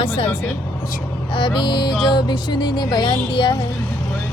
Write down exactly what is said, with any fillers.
पाँच साल से। अभी जो भिक्षुनी ने बयान दिया है